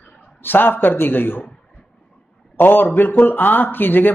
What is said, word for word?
साफ कर दी गई हो और बिल्कुल आंख की जगह